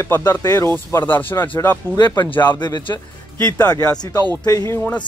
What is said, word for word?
ਪੱਧਰ ਤੇ ਰੋਸ ਪ੍ਰਦਰਸ਼ਨ ਜਿਹੜਾ ਪੂਰੇ ਪੰਜਾਬ ਦੇ ਵਿੱਚ ਕੀਤਾ ਗਿਆ ਸੀ ਤਾਂ ਉੱਥੇ ਹੀ ਹੁਣ